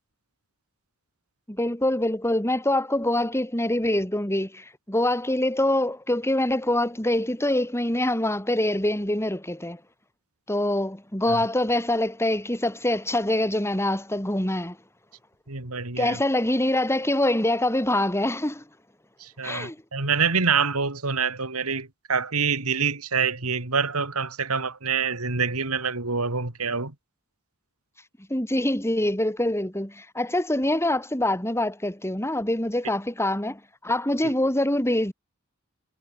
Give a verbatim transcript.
बिल्कुल बिल्कुल, मैं तो आपको गोवा की इटनरी भेज दूंगी। गोवा के लिए तो, क्योंकि मैंने गोवा गई थी तो एक महीने हम वहां पे एयरबीएनबी में रुके थे। तो गोवा हाँ, तो अब ऐसा लगता है कि सबसे अच्छा जगह जो मैंने आज तक घूमा है। ये कि बढ़िया है। ऐसा लग ही नहीं रहा था कि वो इंडिया का भी भाग है। अच्छा, और मैंने भी नाम बहुत सुना है, तो मेरी काफी दिली इच्छा है कि एक बार तो कम से कम अपने जिंदगी में मैं गोवा घूम के आऊँ। जी जी, बिल्कुल बिल्कुल। अच्छा सुनिए, मैं आपसे बाद में बात करती हूँ ना, अभी मुझे काफी काम है। आप मुझे वो जरूर भेज